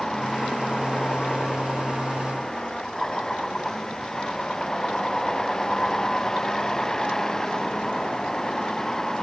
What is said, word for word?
(no speech)